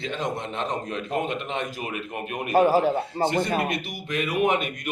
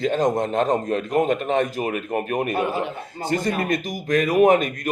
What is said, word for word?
ဒီအဲ့တော့ငါနားထောင်ပြီးတော့ဒီကောင်ကတနာကြီးကြော်တယ်ဒီကောင်ပြောနေတယ်ဟုတ်တယ်ဟုတ်တယ်ပါစစ်စစ်မြင့်မြင့် तू ဘယ်တော့ကနေပြီး